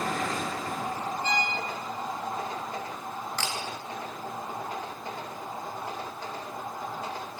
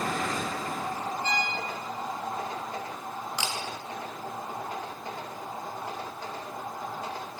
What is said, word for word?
(no speech)